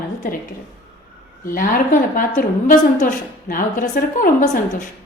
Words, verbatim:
அது திறக்கிறது. எல்லாருக்கும் அதை பார்த்து ரொம்ப சந்தோஷம். நாவுக்கரசருக்கும் ரொம்ப சந்தோஷம்.